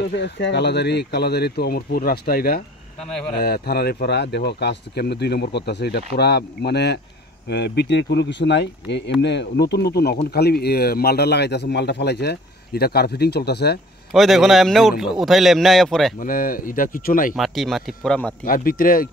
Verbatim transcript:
কালাজারি কালাজারি তো অমরপুর রাস্তা এটা থানারে পাড়া দেখো কাজ কেমনে দুই নম্বর করতেছে এটা পুরা মানে বিটের কোনো কিছু নাই এমনি নতুন নতুন এখন খালি মালটা লাগাইতেছে মালটা ফালাইছে এটা কার্পেটিং চলতেছে ওই দেখো না এমনি উঠাইলে এমনি আয়া পড়ে মানে এটা কিছু নাই মাটি মাটি পুরা মাটি আর ভিতরে